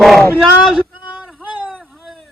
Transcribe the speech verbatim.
Punjab